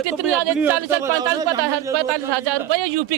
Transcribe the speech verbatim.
कितनी चालीस पैंतालीस पैंतालीस हजार रुपये यूपी